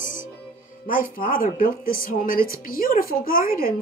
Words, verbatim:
My father built this home and its beautiful gardens.